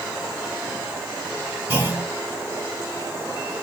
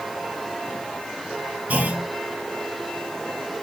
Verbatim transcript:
(no speech)